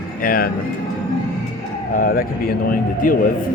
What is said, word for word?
and uh, that can be annoying to deal with.